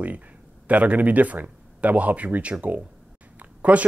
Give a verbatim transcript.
that are going to be different, that will help you reach your goal. Question